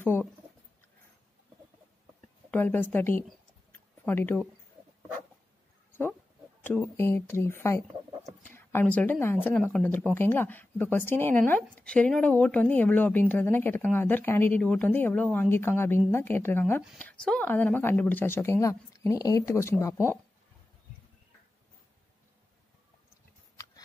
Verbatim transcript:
four, twelve plus thirty, forty-two. So two eight three five அப்படின்னு சொல்லிட்டு இந்த answer நம்ம கொண்டு வந்திருப்போம். ஓகேங்களா? இப்போ கொஸ்டினே என்னென்னா ஷெரினோட ஓட் வந்து எவ்வளோ அப்படின்றதானே கேட்டிருக்காங்க. அதர் கேண்டிடேட் ஓட் வந்து எவ்வளோ வாங்கியிருக்காங்க அப்படின்னு தான் கேட்டிருக்காங்க. ஸோ அதை நம்ம கண்டுபிடிச்சாச்சு. ஓகேங்களா? இனி எயித்து கொஸ்டின் பார்ப்போம்.